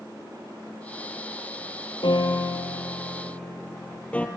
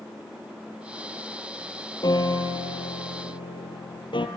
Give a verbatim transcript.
(no speech)